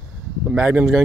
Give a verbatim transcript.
The Magnum's going